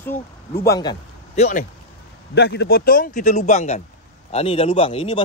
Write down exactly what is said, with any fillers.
So, lubangkan. Tengok ni. Dah kita potong, kita lubangkan. Ha, ni dah lubang. Ini